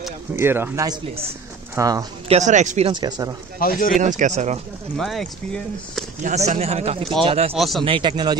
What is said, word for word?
ये रहा nice place. हाँ कैसा रहा एक्सपीरियंस? कैसा रहा एक्सपीरियंस कैसा रहा? मैं एक्सपीरियंस यहाँ सर ने हमें काफ़ी कुछ ज़्यादा नई टेक्नोलॉजी